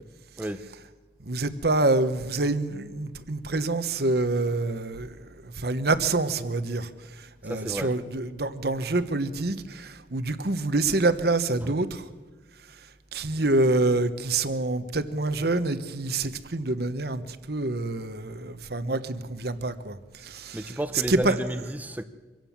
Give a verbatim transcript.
Oui. Vous êtes pas, vous avez une, une présence, euh, enfin une absence, on va dire, euh, sur, de, dans, dans le jeu politique, où du coup vous laissez la place à d'autres qui, euh, qui sont peut-être moins jeunes et qui s'expriment de manière un petit peu, euh, enfin moi qui me convient pas, quoi. Mais tu penses que Ce les années pas... deux mille dix